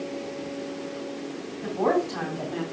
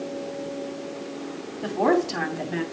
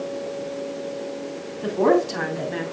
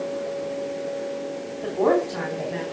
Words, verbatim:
The fourth time that Matthew